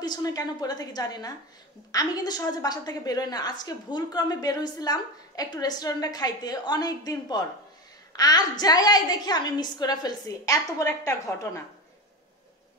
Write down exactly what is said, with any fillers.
পিছনে কেন পড়ে থাকি জানি না। আমি কিন্তু সহজে বাসা থেকে বেরোই না। আজকে ভুলক্রমে বের হয়েছিলাম একটু রেস্টুরেন্টে খাইতে অনেক দিন পর, আর যাই দেখি আমি মিস করে ফেলছি। এত বড় একটা ঘটনা।